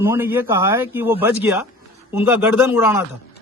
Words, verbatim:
उन्होंने ये कहा है कि वो बच गया, उनका गर्दन उड़ाना था।